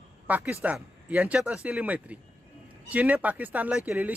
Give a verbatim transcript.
पाकिस्तान यांच्यात असलेली मैत्री, चीनने पाकिस्तानला केलेली